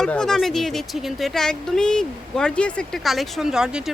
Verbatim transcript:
অল্প দামে দিয়ে দিচ্ছি, কিন্তু এটা একদমই গর্জিয়াস একটা কালেকশন, জর্জেটের